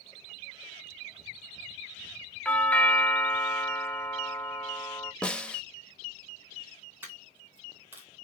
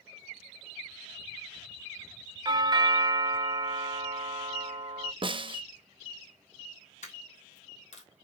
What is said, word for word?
(no speech)